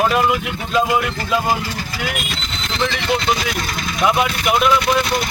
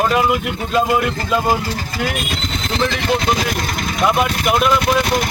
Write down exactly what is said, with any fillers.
కౌడల నుంచి గుడ్లబోరి గుడ్లబోరి నుంచి తుమ్మిడి పోతుంది కాబట్టి కౌడల పోయే